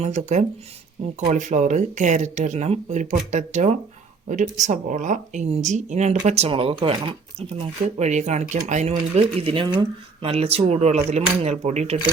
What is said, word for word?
ഇതൊക്കെ cauliflower, carrot ഒരെണ്ണം, ഒരു പൊട്ടറ്റോ, ഒരു സവോള, ഇഞ്ചി, ഇനി രണ്ട് പച്ചമുളകൊക്കെ വേണം. അപ്പം നമുക്ക് വഴിയെ കാണിക്കാം. അതിന് മുൻപ് ഇതിനൊന്ന് നല്ല ചൂടുവെള്ളത്തിൽ മഞ്ഞൾപ്പൊടി ഇട്ടിട്ട്